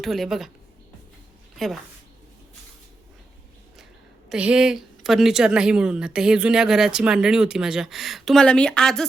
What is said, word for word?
ठेवले बघा, हे बघा. तर हे फर्निचर नाही म्हणून ना, तर हे जुन्या घराची मांडणी होती माझ्या. तुम्हाला मी आजच